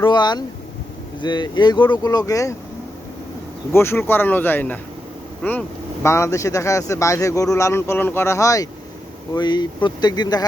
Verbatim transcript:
Rowan যে এই গরুগুলোকে গোসল করানো যায় না। হুম বাংলাদেশে দেখা যাচ্ছে বাইরে গরু লালন পালন করা হয়, ওই প্রত্যেক দিন দেখা